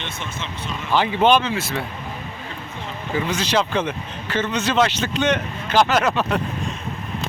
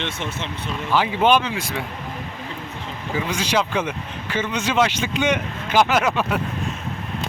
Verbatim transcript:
Sorsam bir soru. Hangi bu abimiz mi? Kırmızı şapkalı. Kırmızı şapkalı. Kırmızı başlıklı kameraman.